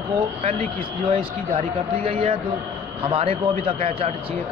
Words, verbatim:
को पहली किस्त जो है इसकी जारी कर दी गई है, तो हमारे को अभी तक एच आर टी सी